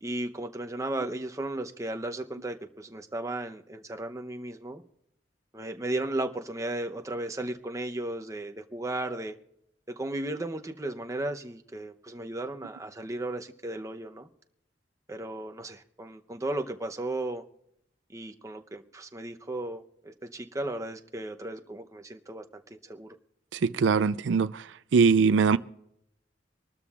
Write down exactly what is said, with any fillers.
Y como te mencionaba, ellos fueron los que al darse cuenta de que, pues, me estaba en encerrando en mí mismo, me me dieron la oportunidad de otra vez salir con ellos, de de jugar, de de convivir de múltiples maneras y que, pues, me ayudaron a a salir ahora sí que del hoyo, ¿no? Pero no sé, con con todo lo que pasó y con lo que, pues, me dijo esta chica, la verdad es que otra vez como que me siento bastante inseguro. Sí, claro, entiendo. Y me da